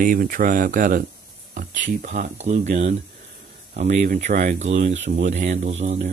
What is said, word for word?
Even try, I've got a, a cheap hot glue gun. I'm even try gluing some wood handles on there.